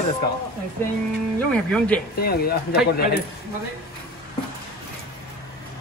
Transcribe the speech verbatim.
ですか？千四百四十円。千四百四十円。じゃあこれで。はい、すみません。